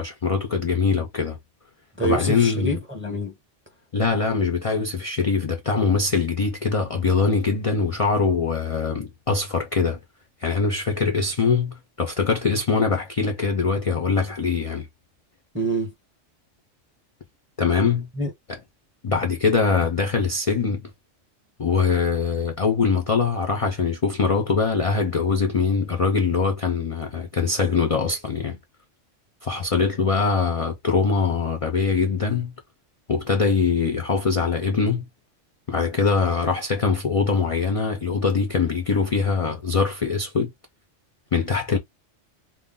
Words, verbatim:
عشان مراته كانت جميلة وكده. ده يوسف وبعدين الشريف ولا مين؟ لا لا، مش بتاع يوسف الشريف، ده بتاع ممثل جديد كده أبيضاني جدا وشعره آه، أصفر كده. يعني أنا مش فاكر اسمه. لو افتكرت اسمه وأنا بحكي لك كده دلوقتي هقول لك عليه يعني. مم. تمام. بعد كده دخل السجن، وأول ما طلع راح عشان يشوف مراته بقى، لقاها اتجوزت مين؟ الراجل اللي هو كان كان سجنه ده أصلا يعني. فحصلت له بقى تروما غبية جدا، وابتدى يحافظ على ابنه. بعد كده راح سكن في أوضة معينة، الأوضة دي كان بيجيله فيها ظرف أسود من تحت